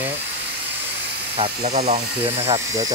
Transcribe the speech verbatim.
ขัดแล้วก็รองพื้นนะครับเดี๋ยวจะ